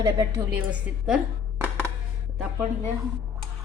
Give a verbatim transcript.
डब्यात ठेवली व्यवस्थित. तर आपण